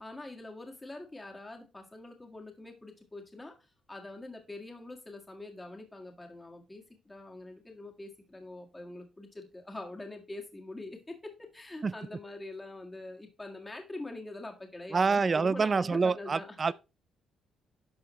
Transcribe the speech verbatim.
ஆனா, இதுல ஒரு சிலருக்கு யாராவது பசங்களுக்கும், பொண்ணுக்குமே பிடிச்சு போச்சுன்னா, அத வந்து இந்த பெரியவங்களும் சில சமயம் கவனிப்பாங்க பாருங்க. அவன் பேசிக்கிறான். அவங்க ரெண்டு பேரும் என்னமோ பேசிக்கிறாங்க. ஓ! அப்ப இவங்களுக்கு பிடிச்சிருக்கு. ஆ உடனே பேசி முடி. அந்த மாரியெல்லாம் வந்து இப்ப அந்த மேட்ரிமோனிங்கிறதெல்லாம் அப்ப ஆ கிடையாது. திருமண அதத்தான் நான் சொல்ல வ அத் கல்யாணங்கள் தான். அத்